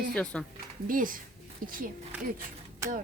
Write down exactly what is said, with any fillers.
İstiyorsun. bir, iki, üç, dört.